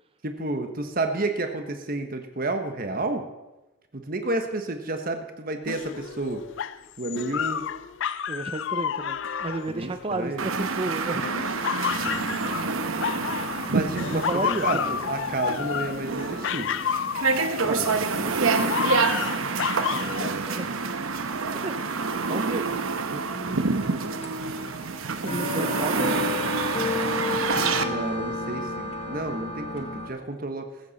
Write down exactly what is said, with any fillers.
Tipo, tu sabia que ia acontecer, então, tipo, é algo real? Tipo, tu nem conhece a pessoa, tu já sabe que tu vai ter essa pessoa. Tipo, é meio... Eu vou achar estranho também. Mas eu vou deixar claro isso pra pessoa. Mas, tipo, vou falar de fato, a casa não ia mais existir. Can I get the door sliding? Yeah, yeah. Não, não tem como, porque já controlou.